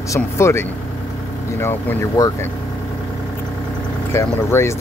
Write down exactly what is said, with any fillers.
some footing, you know, when you're working. Okay, I'm gonna raise